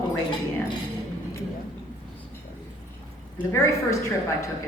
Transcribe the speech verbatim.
all the way to the end. And the very first trip I took